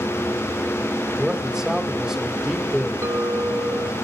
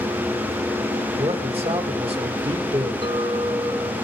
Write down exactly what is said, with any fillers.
North and south of us are deep hills.